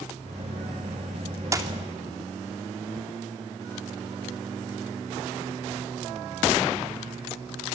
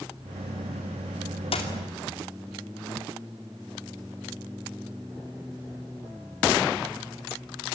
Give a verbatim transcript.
(no speech)